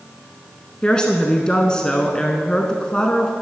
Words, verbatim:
Scarcely had he done so ere he heard the clatter of